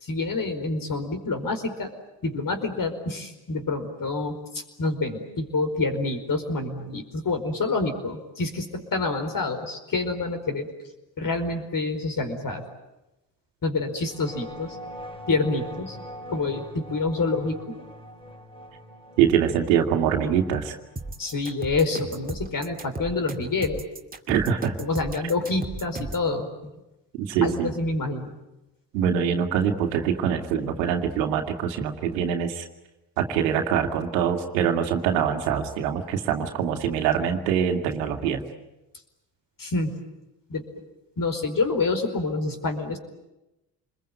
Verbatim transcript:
Si vienen en, en son diplomática, diplomática, de pronto nos ven tipo tiernitos, como animalitos, como en un zoológico. Si es que están tan avanzados, que nos van a querer realmente socializar. Nos verán chistositos, tiernitos, como de tipo ir a un zoológico. Y tiene sentido como hormiguitas. Sí, eso, cuando se quedan en el patio viendo los hormigueros. Como se dando hojitas y todo. Sí, Así, sí. así me imagino. Bueno, y en un caso hipotético en el que no fueran diplomáticos, sino que vienen es a querer acabar con todos, pero no son tan avanzados. Digamos que estamos como similarmente en tecnología. De- no sé, yo lo veo eso como los españoles